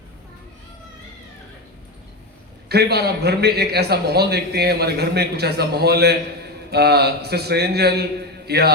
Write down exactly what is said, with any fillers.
कई बार आप घर में एक ऐसा माहौल देखते हैं, हमारे घर में कुछ ऐसा माहौल है, सिस्टर एंजल या